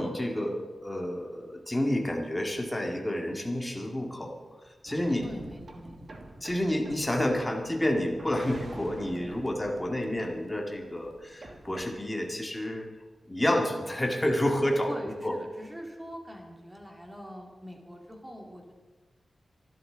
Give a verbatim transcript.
这个呃经历感觉是在一个人生的十字路口。其实对，你没错没错。其实你你想想看，即便你不来美国，你如果在国内面临着这个博士毕业，其实一样存在着如何找对，工作。是的，只是说感觉来了美国之后，我觉